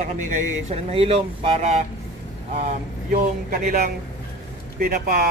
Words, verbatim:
Kami kay San Mahilom para um, yung kanilang pinapa